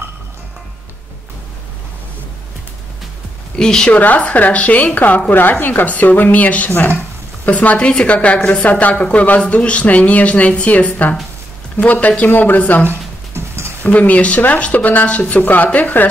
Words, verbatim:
Еще раз хорошенько, аккуратненько все вымешиваем. Посмотрите, какая красота, какое воздушное, нежное тесто. Вот таким образом вымешиваем, чтобы наши цукаты хорошо